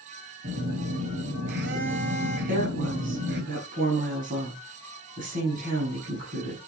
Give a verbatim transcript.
There it was, about four miles off, the same town, he concluded.